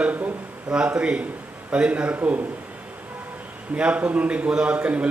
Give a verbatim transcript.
రాత్రి పదిన్నరకు మియాపూర్ నుండి గోదావరిఖని